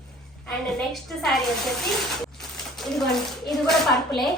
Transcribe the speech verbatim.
and next sari వచ్చేసి ఇదిగోండి, ఇది కూడా పర్పులే,